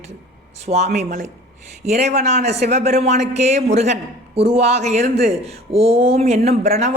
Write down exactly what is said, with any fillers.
சுவாமி மலை. இறைவனான சிவபெருமானுக்கே முருகன் குருவாக இருந்து ஓம் என்னும் பிரணவ